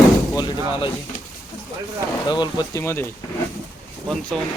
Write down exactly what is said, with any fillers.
quality मालाची double पत्तीमध्ये पंचावन्न